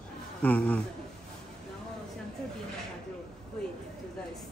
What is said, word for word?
嗯嗯。然后像这边的话就会就在